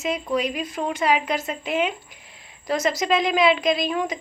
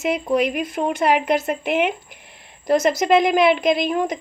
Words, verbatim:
से कोई भी फ्रूट्स ऐड कर सकते हैं। तो सबसे पहले मैं ऐड कर रही हूँ